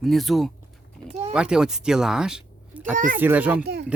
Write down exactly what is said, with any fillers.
Внизу. Бачите, от стілаж, а під стілажом